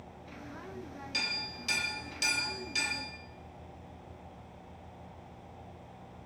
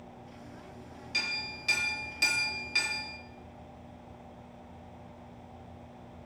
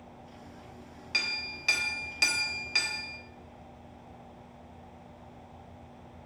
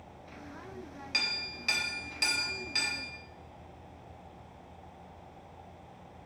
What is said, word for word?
(no speech)